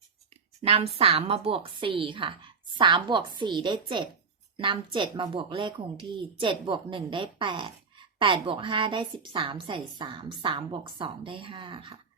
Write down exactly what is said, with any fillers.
นำสามมาบวกสี่ค่ะสามบวกสี่ได้เจ็ดนำเจ็ดมาบวกเลขคงที่เจ็ดบวกหนึ่งได้แปดแปดบวกห้าได้สิบสามใส่สาม สามบวกสองได้ห้าค่ะ